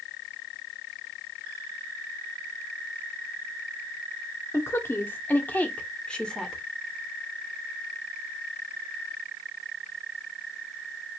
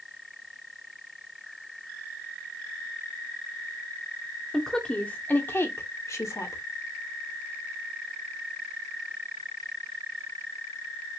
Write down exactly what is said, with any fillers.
"And cookies and a cake," she said.